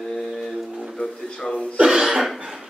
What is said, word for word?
dotyczące